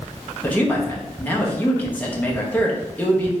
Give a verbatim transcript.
But you, my friend, now if you would consent to make our third, it would be